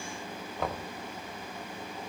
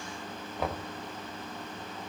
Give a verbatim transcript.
(no speech)